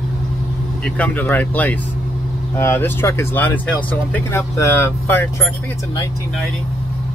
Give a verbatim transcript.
you come to the right place. Uh, this truck is loud as hell. So I'm picking up the fire truck. I think it's a nineteen ninety